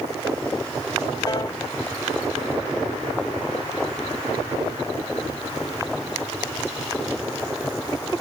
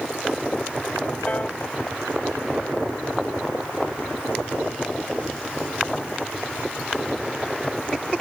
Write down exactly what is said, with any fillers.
(no speech)